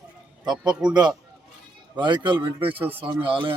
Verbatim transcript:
తప్పకుండా రాయకల్ వెంకటేశ్వర స్వామి ఆలయం